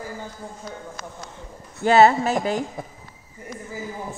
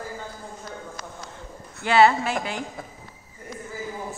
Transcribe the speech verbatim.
Nice warm coat on, I can't feel it. Yeah, maybe. It is a really warm